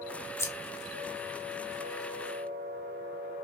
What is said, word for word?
(no speech)